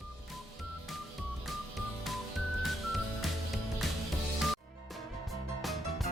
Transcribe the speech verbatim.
(no speech)